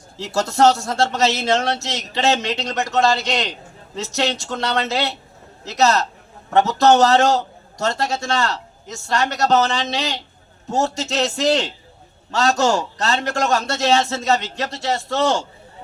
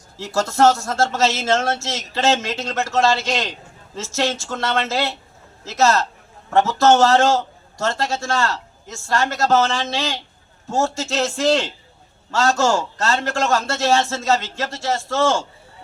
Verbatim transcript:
ఈ కొత్త సంవత్సరం సందర్భంగా ఈ నెల నుంచి ఇక్కడే మీటింగ్లు పెట్టుకోవడానికి నిశ్చయించుకున్నామండి. ఇక ప్రభుత్వం వారు త్వరితగతిన ఈ శ్రామిక భవనాన్ని పూర్తి చేసి మాకు కార్మికులకు అందజేయాల్సిందిగా విజ్ఞప్తి చేస్తూ